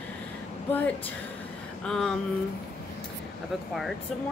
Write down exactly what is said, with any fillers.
But um, I've acquired some more